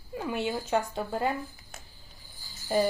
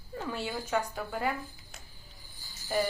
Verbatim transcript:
Ми його часто беремо